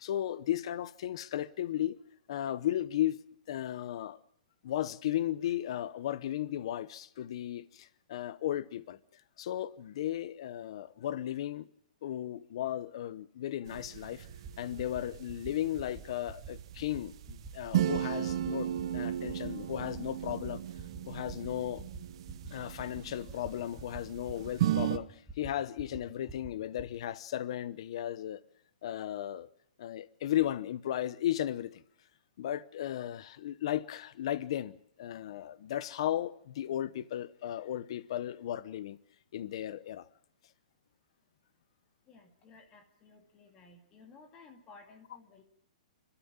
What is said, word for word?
So these kind of things collectively uh, will give uh, was giving the uh, were giving the vibes to the uh, old people. So they uh, were living uh, was a very nice life, and they were living like a, a king uh, who has no uh, tension, who has no problem, who has no uh, financial problem, who has no wealth problem. He has each and everything, whether he has servant, he has uh, uh, uh, everyone employs each and everything. But uh, like like them, uh, that's how the old people uh, old people were living in their era. Yes, you are absolutely right. You know the importance of village.